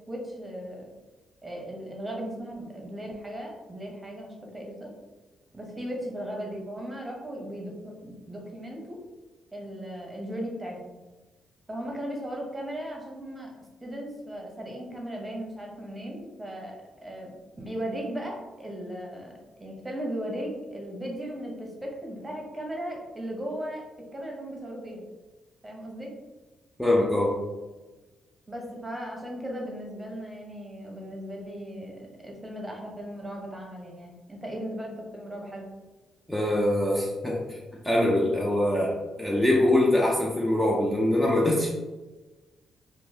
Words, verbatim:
ويتش الغابه دي اسمها بلير حاجه بلير حاجه مش فاكره ايه بالظبط، بس في ويتش في الغابه دي، فهم راحوا بيدوكيومنتوا الجورني بتاعتهم. فهم كانوا بيصوروا الكاميرا عشان هم ستودنتس سارقين كاميرا باين مش عارفه منين، ف بيوريك بقى يعني الفيلم بيوريك الفيديو من البرسبكتيف بتاع الكاميرا اللي جوه الكاميرا اللي هم بيصوروا بيها. فاهم قصدي؟ فاهمك اه. بس فعشان كده بالنسبه لنا يعني بالنسبه لي الفيلم ده احلى فيلم رعب اتعمل يعني. انت ايه بالنسبه لك طب فيلم رعب حلو؟ آه، انابل هو ليه بقول ده احسن فيلم رعب؟ لان انا ما قدرتش